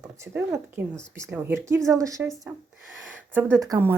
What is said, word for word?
процедила, такий у нас після огірків залишився. Це буде така